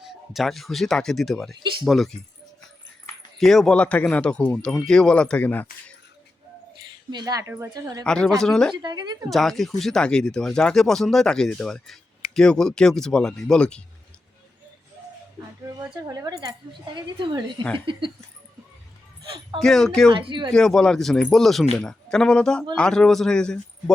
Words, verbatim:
যাকে খুশি তাকে দিতে পারে। বলো কি? কেউ বলার থাকে না তখন, তখন কেউ বলার থাকে না। আঠারো বছর হলে যাকে খুশি তাকেই দিতে পারে, যাকে পছন্দ হয় তাকেই দিতে পারে, কেউ কেউ কিছু বলার নেই। বলো কি? আঠারো বছর হলে পরে যাকে খুশি তাকে দিতে পারে। হ্যাঁ, কেউ কেউ কেউ বলার কিছু নেই, বললেও শুনবে না। কেন বলো তো? আঠারো বছর হয়ে গেছে।